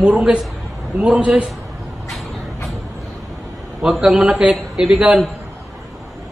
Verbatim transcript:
Murong guys. Murong siya guys. Huwag kang manakit, kaibigan.